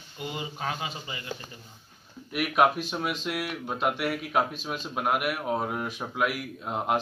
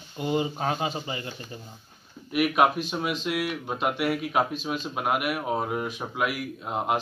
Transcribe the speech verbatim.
और कहाँ कहाँ सप्लाई करते थे वहाँ? ये काफ़ी समय से बताते हैं कि काफ़ी समय से बना रहे हैं और सप्लाई आज